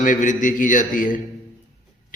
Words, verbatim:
में वृद्धि की जाती है।